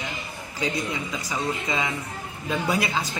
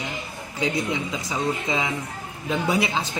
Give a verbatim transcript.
kredit yang tersalurkan, dan banyak aspek